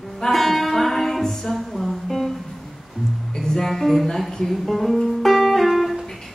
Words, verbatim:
If I could find someone exactly like you,